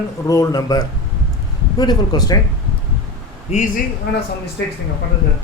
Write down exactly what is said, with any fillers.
roll number. Beautiful question. Easy, and some mistakes.